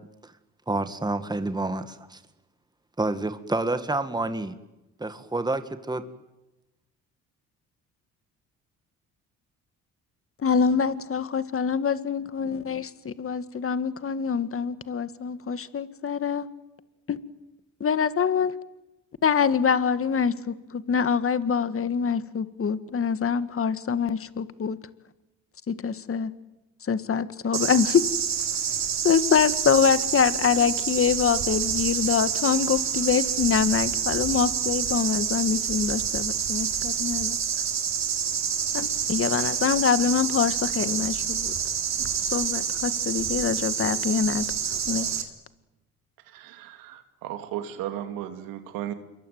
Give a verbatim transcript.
پارسا هم خیلی بامزه است. بازی خوب. داداشم مانی به خدا که تو سلام بچه ها، خوشحالم بازی میکنی. مرسی بازی را میکنی. امیدوارم که بازی هم خوش بگذره. به نظر من نه علی بهاری مشکوک بود نه آقای باقری مشکوک بود. به نظرم پارسا مشکوک بود. سیت سه سه ساعت صحبت سه ساعت صحبت کرد الکی به باقری گیر داد. تو هم گفتی بهش نمک. حالا مافیای بامزه هم میتونیم داشته باشیم، اشکالی نداره. دیگه به نظرم قبل من پارسا خیلی مشهور بود. صحبت خاصی دیگه راجع به بقیه نداره. آقا خوشحالم بازی میکنی.